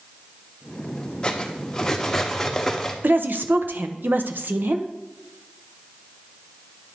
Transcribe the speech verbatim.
But as you spoke to him, you must have seen him?